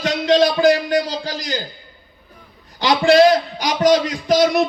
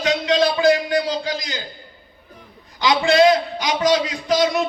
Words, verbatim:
જંગલ આપણે એમને મોકલીએ, આપણે આપણા વિસ્તારનું